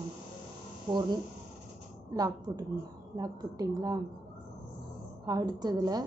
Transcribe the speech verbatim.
ஒரு லாக் போட்டுக்கோங்க. லாக் போட்டிங்களா? அடுத்ததில்